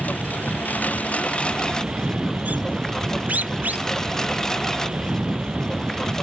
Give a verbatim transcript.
(no speech)